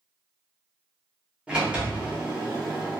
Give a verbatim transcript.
(no speech)